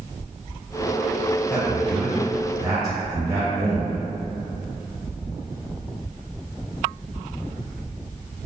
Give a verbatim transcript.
That that and that more.